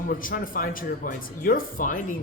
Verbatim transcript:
We're trying to find trigger points. You're finding